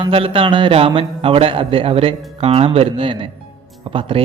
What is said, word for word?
സ്ഥലത്താണ് രാമൻ അവിടെ അവരെ കാണാൻ വരുന്നത് തന്നെ. അപ്പം അത്രയും